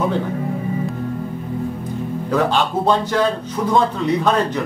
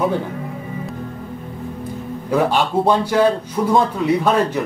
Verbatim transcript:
হবে না। এবার আকুপাঞ্চার শুধুমাত্র লিভারের জন্য